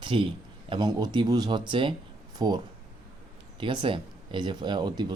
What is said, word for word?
Three এবং অতিভুজ হচ্ছে ফোর। ঠিক আছে, এই যে অতিভুজ